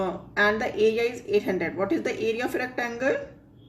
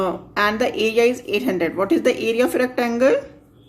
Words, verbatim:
uh, and the area is eight hundred. What is the area of a rectangle?